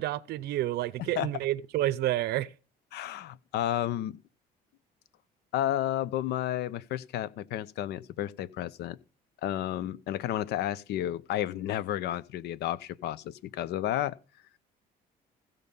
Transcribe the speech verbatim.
adopted you. Like the kitten made the choice there. Um, uh, but my my first cat, my parents got me as a birthday present. Um, and I kind of wanted to ask you, I have never gone through the adoption process because of that.